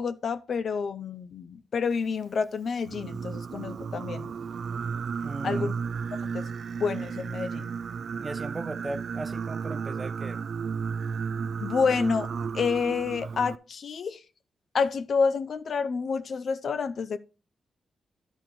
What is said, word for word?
Bogotá, pero, mm, pero viví un rato en Medellín, entonces conozco también algunos Mm, restaurantes buenos en Medellín. y así en Bogotá, así como para empezar, que Bueno, eh, aquí, aquí tú vas a encontrar muchos restaurantes de